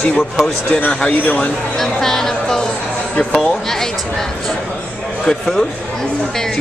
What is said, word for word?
We're post dinner. How you doing? I'm fine. I'm full. You're full? I ate too much. Good food? Mm-hmm, very.